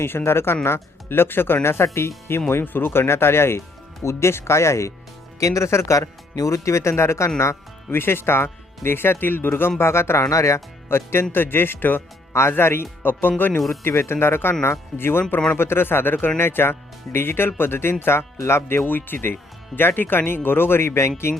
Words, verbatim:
पेन्शनधारकांना लक्ष्य करण्यासाठी ही मोहीम सुरू करण्यात आली आहे। उद्देश काय आहे? केंद्र सरकार निवृत्तीवेतनधारकांना विशेषतः देशातील दुर्गम भागात राहणाऱ्या अत्यंत ज्येष्ठ आजारी अपंग निवृत्तीवेतनधारकांना जीवन प्रमाणपत्र सादर करण्याच्या डिजिटल पद्धतींचा लाभ देऊ इच्छिते, ज्या ठिकाणी घरोघरी बँकिंग